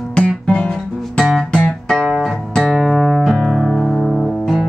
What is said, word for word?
(no speech)